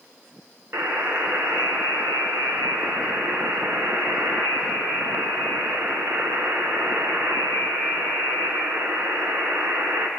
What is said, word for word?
(no speech)